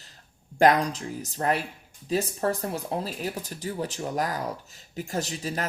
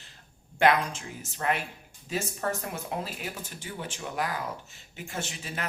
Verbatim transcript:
boundaries, right? This person was only able to do what you allowed because you did not